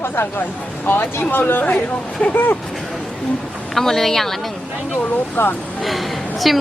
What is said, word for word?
พอสั่งก่อนอ๋อจิ้มเอาเลยเอาหมดเลยอย่างละหนึ่งต้องดูรูปก่อนชิม